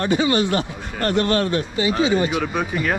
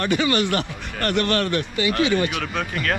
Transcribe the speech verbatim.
Muzda. Okay, zebardast. Thank you very much. You got a booking, yeah?